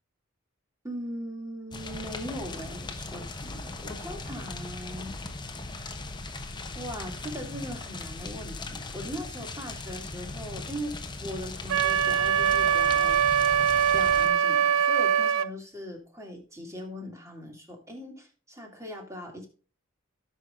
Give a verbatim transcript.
嗯，没有诶，我我通常哇，这个是个很难的问题啊。我那时候大学的时候，因为我的同学比较就是比较比较安静嘛，所以我通常就是会直接问他们说：“哎，下课要不要一起？”